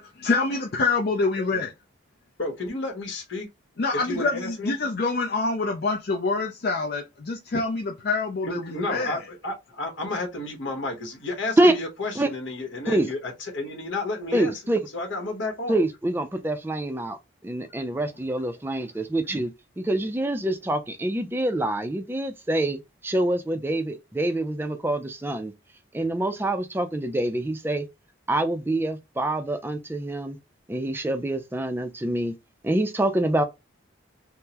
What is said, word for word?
Tell me the parable that we read. Bro, can you let me speak? No, I mean, you you're just going on with a bunch of word salad. Just tell me the parable that we no, read. No, I, I, I'm going to have to mute my mic because you're asking me a question please, and, then you're, and, then you're, and you're not letting me please, answer. Please, so I got my back on. Please, we're going to put that flame out and, and the rest of your little flames that's with you because you was just talking and you did lie. You did say, show us where David, David was never called the son. And the Most High was talking to David. He say, I will be a father unto him and he shall be a son unto me. And he's talking about